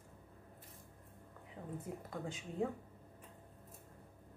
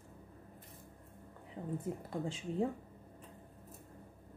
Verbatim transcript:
نحاول نزيد الطقبه شويه.